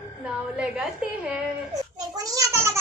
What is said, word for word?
नाव लगाते हैं। मेरे को नहीं आता लगा